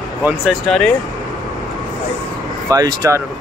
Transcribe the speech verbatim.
कौन सा स्टार है? Five star